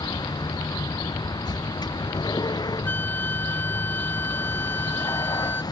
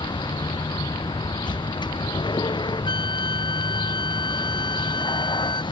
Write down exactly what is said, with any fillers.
(no speech)